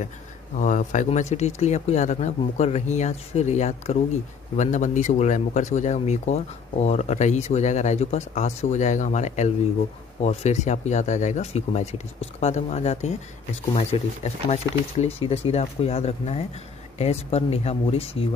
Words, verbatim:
और फाइकोमैचुरिटीज के लिए आपको याद रखना है मुकर रही याद से याद करोगी, बंदा बंदी से बोल रहा है, मुकर से हो जाएगा मेकोर और रही से हो जाएगा राइजोपस, आज से हो जाएगा हमारा एल्विगो और फिर से आपको याद आ जाएगा फिकोमैचुरिटीज। उसके बाद हम आ जाते हैं एस्कोमैचुरिटीज। एस्कोमैचुरिटीज के लिए सीधा सीधा आपको याद रखना है एस पर नेहा मोरी सी